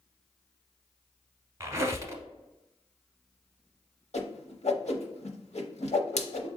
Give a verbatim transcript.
(no speech)